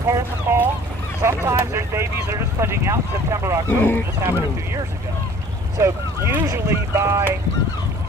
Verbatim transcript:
cold in the fall. Sometimes there's babies that are just fledging out in September, October. This happened a few years ago. So usually by